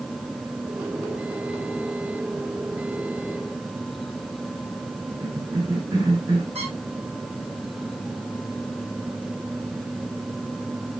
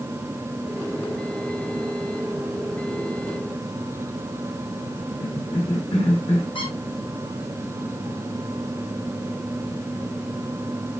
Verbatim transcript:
(no speech)